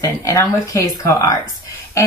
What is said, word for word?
And I'm with Case Co Arts. And